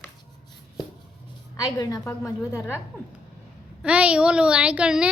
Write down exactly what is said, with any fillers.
આગળના ભાગમાં જ વધારે રાખું. હા, ઓલું આગળ ને